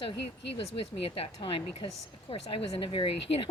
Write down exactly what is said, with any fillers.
So he, he was with me at that time because, of course, I was in a very, you know,